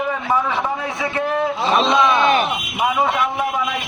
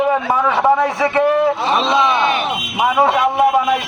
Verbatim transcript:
মানুষ বানাইছে কে? আল্লাহ। মানুষ আল্লাহ বানাইছে।